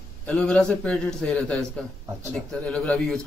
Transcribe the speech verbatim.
Aloe vera से पेट सही रहता है इसका। अच्छा। अधिकतर एलोवेरा भी यूज